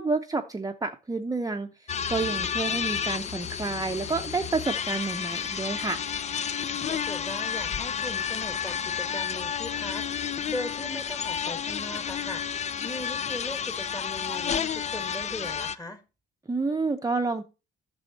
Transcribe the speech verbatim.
เวิร์กช็อปศิลปะพื้นเมืองก็ยังช่วยให้มีการผ่อนคลายแล้วก็ได้ประสบการณ์ใหม่ๆอีกด้วยค่ะ ถ้าเกิดว่าอยากให้กลุ่มสนุกกับกิจกรรมในที่พักโดยที่ไม่ต้องออกไปข้างนอกอะค่ะมีวิธีเลือกกิจกรรมยังไงให้ทุกคนไม่เบื่อล่ะคะอืมก็ลอง